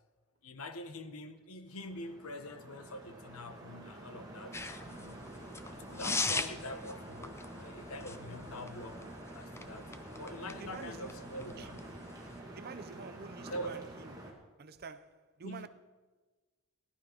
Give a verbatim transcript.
Imagine him being him being present when such a thing happened and all of that. It could have shown the type of the type of mental block as to that. But imagine that kind of scenario. The man is the one who needs to learn him. Understand? The woman